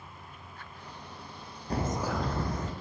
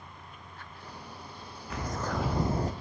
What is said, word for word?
Let's go.